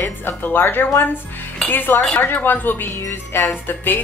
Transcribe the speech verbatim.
of the larger ones. These large, larger ones will be used as the base